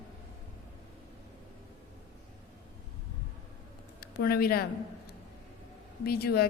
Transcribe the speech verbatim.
પૂર્ણવિરામ. બીજું વાક્ય